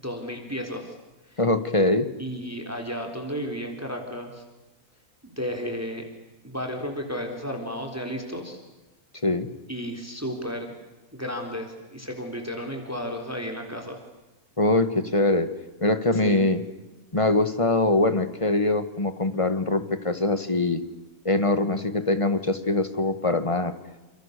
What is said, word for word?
dos mil piezas. Ok. Y allá donde viví en Caracas, dejé varios rompecabezas armados ya listos Sí. y súper grandes y se convirtieron en cuadros ahí en la casa. Uy, qué chévere. Mira que a Sí, mí me ha gustado, bueno, he querido como comprar un rompecabezas así enorme, así que tenga muchas piezas como para armar.